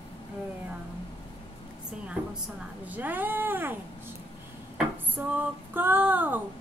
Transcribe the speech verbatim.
é, sem ar-condicionado. Gente, socorro!